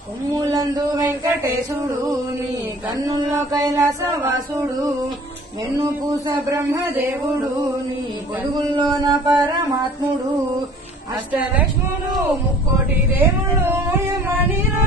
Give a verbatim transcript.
కొమ్ములందు వెంకటేశుడు నీ కన్నుల్లో కైలాసవాసుడు వెన్ను పూస బ్రహ్మదేవుడు నీ పొరుగుల్లోన పరమాత్ముడు అష్టలక్ష్ముడు ముక్కోటి దేవుడు